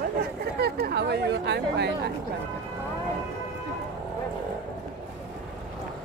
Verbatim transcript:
How are you? I'm fine. I'm fine.